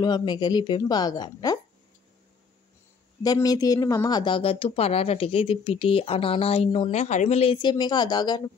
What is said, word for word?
පුළුවන් මේක ලිපෙන් බා ගන්න. දැන් මේ තියෙන්නේ මම හදාගත්තු පරාට ටික. ඉතින් පිටි අනානා ඉන්න ඕනේ නැහැ. හරිම ලේසියෙන් මේක හදා ගන්න.